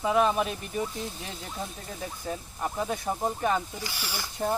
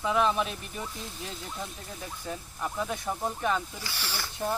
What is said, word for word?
আপনারা আমার এই ভিডিওটি যে যেখান থেকে দেখছেন আপনাদের সকলকে আন্তরিক শুভেচ্ছা